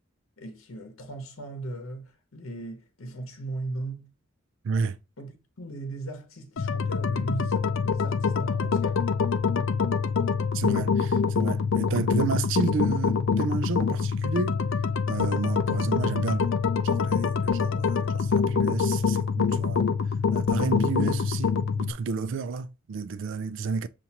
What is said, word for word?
et qui euh, transcende euh, les, les sentiments humains. Ouais. Donc, ce sont des, des artistes, des chanteurs, des musiciens, des artistes à part entière. C'est vrai, c'est vrai. Mais t'as t'aimes un style de, t'aimes un genre en particulier? Euh, moi, par exemple, moi, j'aime bien genre les, le genre, euh, genre rap U S, ça c'est cool, tu vois. Euh, R and B U S aussi, le truc de Lover là, des, des- des années, des années